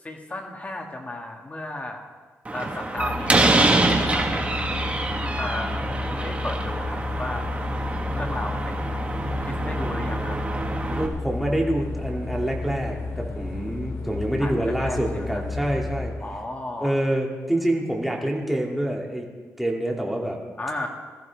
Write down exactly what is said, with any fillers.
ซีซั่นห้าจะมาเมื่อสัปดาห์นี้ได้เปิดดูว่าเรื่องราวเป็นคิดได้ดูหรือยังผมไม่ได้ดูอันอันแรกๆแต่ผมผมยังไม่ได้ดูอันล่าสุดเหมือนกันใช่ใช่เออจริงๆผมอยากเล่นเกมด้วยไอ้เกมนี้แต่ว่าแบบ